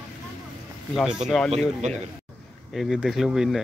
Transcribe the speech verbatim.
ये देख लो भी